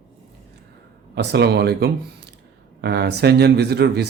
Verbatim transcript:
আসসালামু আলাইকুম। Shenzhen visitor visa